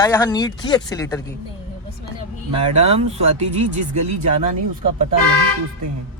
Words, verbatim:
यहाँ नीड थी एक्सीलेटर की? नहीं, बस मैंने अभी। मैडम स्वाति जी, जिस गली जाना नहीं उसका पता नहीं पूछते हैं।